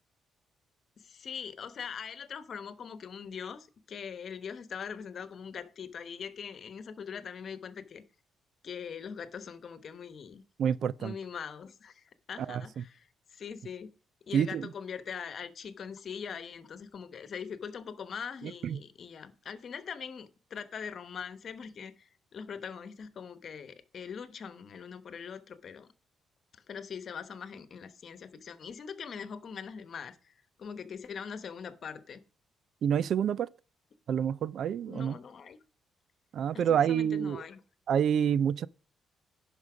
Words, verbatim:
Sí, o sea, a él lo transformó como que un dios, que el dios estaba representado como un gatito ahí, ya que en esa cultura también me di cuenta que, que los gatos son como que muy, Muy muy importante. mimados. Ah, Ajá, sí. sí, sí. Y el Sí, gato te- convierte a- al chico en silla y entonces como que se dificulta un poco más y, y ya. Al final también trata de romance porque los protagonistas como que eh, luchan el uno por el otro, pero pero sí, se basa más en, en la ciencia ficción. Y siento que me dejó con ganas de más, como que quisiera una segunda parte. ¿Y no hay segunda parte? A lo mejor hay o No, no. no hay. Ah, pero Lastimosamente no hay, hay. hay muchas.